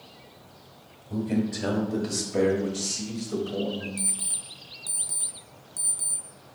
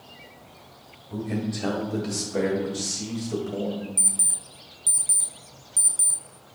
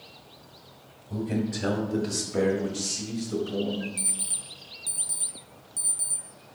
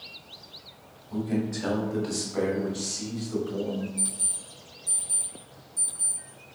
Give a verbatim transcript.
Who can tell the despair which seized the poor?